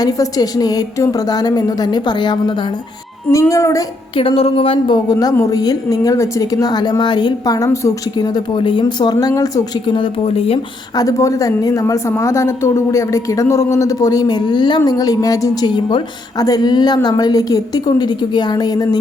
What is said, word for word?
മാനിഫെസ്റ്റേഷന് ഏറ്റവും പ്രധാനം എന്ന് തന്നെ പറയാവുന്നതാണ്. നിങ്ങളുടെ കിടന്നുറങ്ങുവാൻ പോകുന്ന മുറിയിൽ നിങ്ങൾ വെച്ചിരിക്കുന്ന അലമാരിയിൽ പണം സൂക്ഷിക്കുന്നത് പോലെയും സ്വർണ്ണങ്ങൾ സൂക്ഷിക്കുന്നത് പോലെയും അതുപോലെ തന്നെ നമ്മൾ സമാധാനത്തോടുകൂടി അവിടെ കിടന്നുറങ്ങുന്നത് പോലെയും എല്ലാം നിങ്ങൾ ഇമാജിൻ ചെയ്യുമ്പോൾ അതെല്ലാം നമ്മളിലേക്ക് എത്തിക്കൊണ്ടിരിക്കുകയാണ് എന്ന്